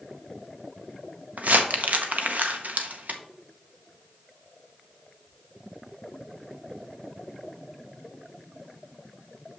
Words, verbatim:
(no speech)